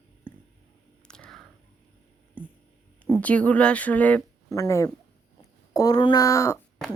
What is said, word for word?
যেগুলো আসলে মানে করোনা